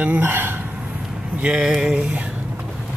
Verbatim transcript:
Yay.